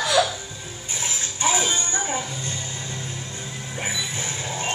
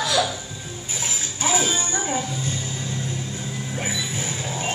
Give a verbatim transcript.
Hey, okay.